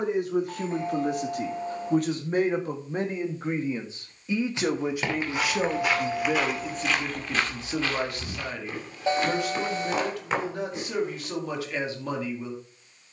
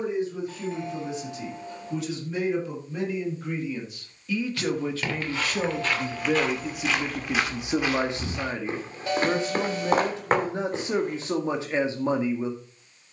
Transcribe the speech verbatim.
It is with human felicity, which is made up of many ingredients, each of which may be shown to be very insignificant in civilized society. Personal merit will not serve you so much as money will.